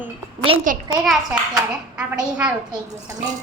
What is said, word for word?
blanket કર્યા છે અત્યારે આપણે એ સારું થઈ ગયું છે બ્લેન્કેટ